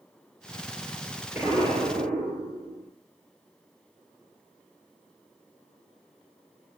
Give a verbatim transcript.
(no speech)